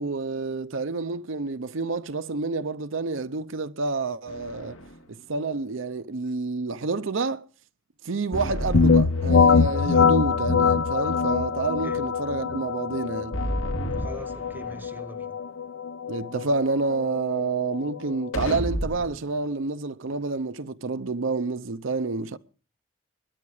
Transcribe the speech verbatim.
وتقريبا ممكن يبقى في ماتش راس المنيا برضه تاني يا دوب كده بتاع آه، السنة ال- يعني اللي حضرته ده، في واحد قبله بقى آه، يعيدوه تاني يعني فاهم، فتعالى ممكن اوكي. نتفرج عليه مع بعضينا يعني. خلاص اوكي ماشي يلا بينا. اتفقنا. انا ممكن تعالى لي انت بقى علشان انا اللي منزل القناة، بدل ما تشوف التردد بقى ومنزل تاني ومش عارف.